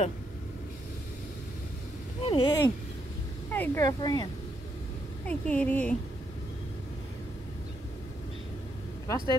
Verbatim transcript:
Kitty. Hey, girlfriend. Hey, kitty. If I stay